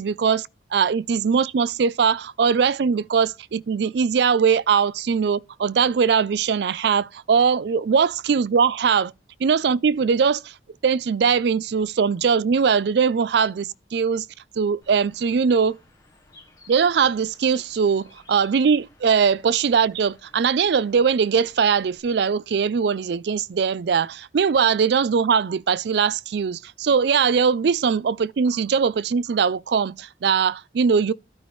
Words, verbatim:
because uh, it is much more safer, or do I think because it is the easier way out, you know, of that greater vision I have, or what skills do I have? You know, some people they just tend to dive into some jobs, meanwhile they don't even have the skills to um to you know they don't have the skills to uh, really uh, pursue that job, and at the end of the day when they get fired they feel like okay, everyone is against them there, meanwhile they just don't have the particular skills. So yeah, there will be some opportunity, job opportunity that will come that you know you